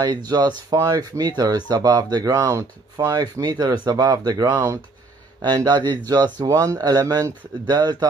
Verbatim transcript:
It's just five meters above the ground, five meters above the ground, and that is just one element delta